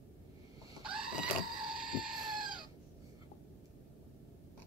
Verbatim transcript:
(no speech)